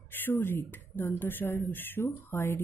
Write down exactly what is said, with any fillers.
সুহৃদ দন্তস্বয় হ্রস্ব হয়